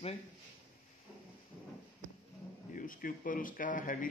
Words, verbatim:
नहीं, ये उसके ऊपर उसका हैवी